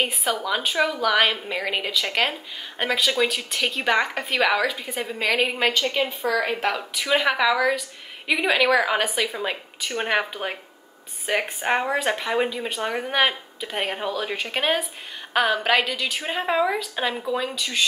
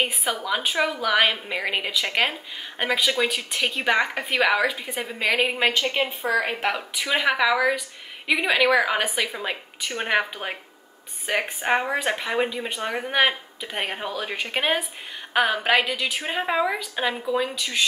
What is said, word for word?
a cilantro lime marinated chicken. I'm actually going to take you back a few hours because I've been marinating my chicken for about two and a half hours. You can do anywhere, honestly, from like two and a half to like six hours. I probably wouldn't do much longer than that, depending on how old your chicken is. Um, but I did do two and a half hours, and I'm going to